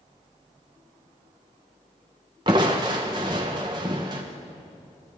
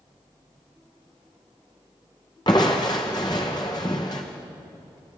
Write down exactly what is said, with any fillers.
(no speech)